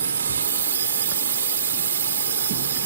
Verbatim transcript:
(no speech)